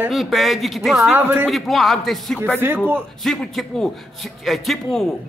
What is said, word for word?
Um pé de que tem uma cinco árvore, tipos de pluma, uma árvore tem cinco pés de pluma. Cinco, tipo, é, tipo